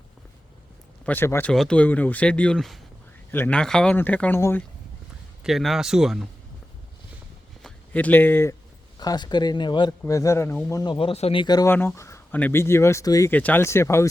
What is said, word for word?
પછી પાછું હતું એવું ને એવું શેડ્યુલ, એટલે ના ખાવાનું ઠેકાણું હોય કે ના સૂવાનું. એટલે ખાસ કરીને વર્ક વેધર અને ઉંમરનો ભરોસો નહીં કરવાનો. અને બીજી વસ્તુ એ કે ચાલશે ફાવશે